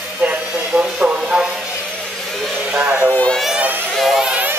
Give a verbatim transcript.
แจกสี่ศูนย์ศูนย์ครับพิมพ์หน้าดูเลยนะครับเพราะว่า